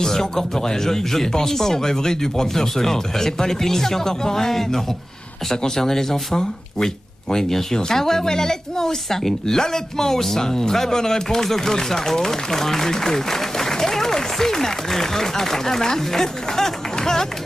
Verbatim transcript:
Punitions corporelles. Je, je ne pense pas aux rêveries du promeneur solitaire. C'est pas les punitions corporelles? Non. Ça concernait les enfants? Oui. Oui, bien sûr. Ah ouais, ouais, une... l'allaitement au sein. Une... L'allaitement au sein. Mmh. Très bonne réponse de Claude Sarraute. Et oh, Sim. Ah, pardon. Ah bah.